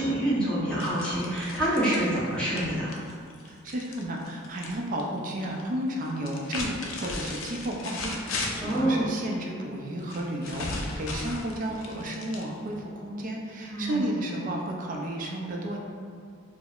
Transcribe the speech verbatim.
运作比较好奇，他们是怎么设计的？是这样的，海洋保护区啊，通常由政府或者是机构划定，主要是限制捕鱼和旅游，给珊瑚礁和生物恢复空间。设立的时候啊，会考虑生物的多